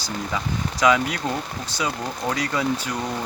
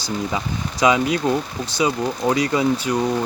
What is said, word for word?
자, 미국 북서부 오리건주